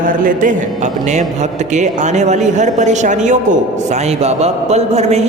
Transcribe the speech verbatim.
हर लेते हैं अपने भक्त के आने वाली हर परेशानियों को। साईं बाबा पल भर में ही